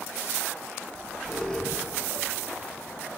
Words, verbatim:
(no speech)